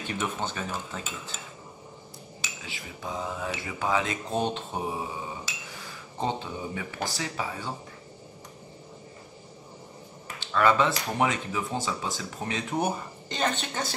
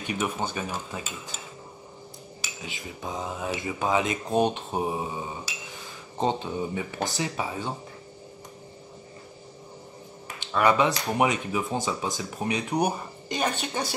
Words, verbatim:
L'équipe de France gagnante, t'inquiète. Je vais pas, je vais pas aller contre, euh, contre mes pensées, par exemple. À la base, pour moi, l'équipe de France, elle passait le premier tour et elle se cassait.